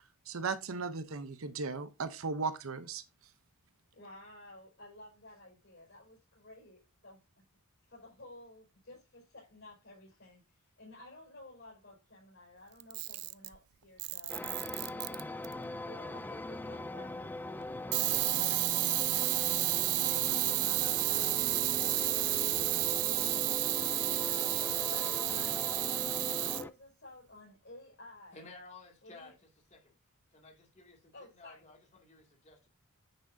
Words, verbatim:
So that's another thing you could do uh, for walkthroughs. Wow, I love that idea. That was great. So for the whole, just for setting up everything. And I don't know a lot about Gemini. I don't know if everyone else here does. Check this out on A I. Hey, Marilyn, it's Jared. Just a second. Can I just give you a suggestion? Oh, no, no, I just want to give you a suggestion.